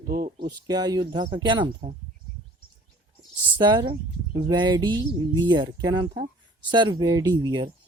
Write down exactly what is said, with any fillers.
तो उसका योद्धा का क्या नाम था? सर वेडिवियर। क्या नाम था? सर वेडिवियर।